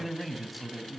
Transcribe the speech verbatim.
the ranges so that you